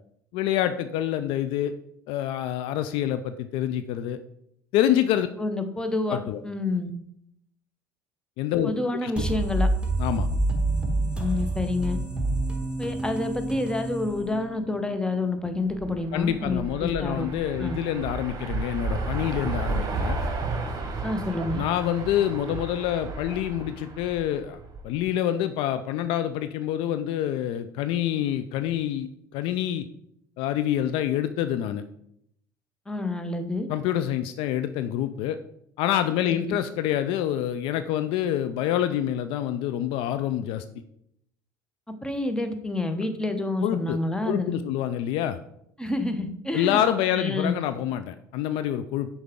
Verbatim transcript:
விளையாட்டுக்கள் அந்த இது அ அரசியல பத்தி தெரிஞ்சுக்கிறது. தெரிஞ்சுக்கிறதுக்கு ஓ! இந்த பொதுவா. காட்டுவேன். ம். எந்த ஒரு பொதுவான விஷயம் விஷயங்களா? ஆமா. ம். சரிங்க. இப்ப அத பத்தி ஏதாவது ஒரு உதாரணத்தோட ஏதாவது ஒண்ணு பகிர்ந்துக்க முடியுமா? கண்டிப்பாங்க. உங்களுக்கு முதல்ல பிடிச்ச நான் ஆர்வம். வந்து ஆ. இதுலேருந்து ஆரம்பிக்கிறேங்க. என்னோட பணியிலேருந்து ஆரம்பிக்கிறேன். ஆ சொல்லுங்க. நான் வந்து மொத மொதல்ல பள்ளி முடிச்சுட்டு பள்ளியில வந்து ப பன்னிரண்டாவது படிக்கும்போது வந்து கணி கணி கணினி அறிவியல் தான் எடுத்தது நானு. ஆ நல்லது. கம்ப்யூட்டர் சயன்ஸ் தான் எடுத்தேன் குரூப்பு. ஆனா, அது மேல சரி. இன்ட்ரெஸ்ட் கிடையாது. எனக்கு வந்து பயாலஜி மேல தான் வந்து ரொம்ப ஆர்வம் ஜாஸ்தி. அப்புறம் ஏன் இத எடுத்தீங்க? வீட்ல எதுவும் கொழுப்பு, சொன்னாங்களா? அது கொழுப்புன்னு சொல்லுவாங்க இல்லையா? எல்லாரும் பயாலஜி ம். போறாங்க. நான் போமாட்டேன். அந்த மாரி ஒரு கொழுப்பு.